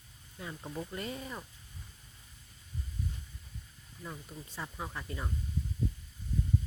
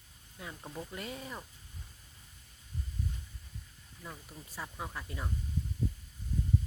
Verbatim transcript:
น้ำกระบกแล้วน้องตุ่มซับเข้าค่ะพี่น้อง